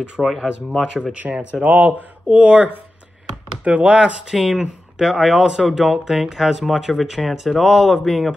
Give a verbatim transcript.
Detroit has much of a chance at all. Or the last team that I also don't think has much of a chance at all of being a